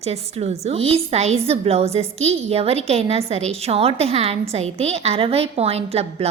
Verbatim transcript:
Chest loose. ఈ size బ్లౌజెస్కి ఎవరికైనా సరే షార్ట్ హ్యాండ్స్ అయితే అరవై పాయింట్ల బ్లౌజ్